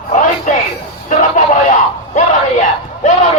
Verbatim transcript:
சிறப்ப போயா போறவைய போறவைய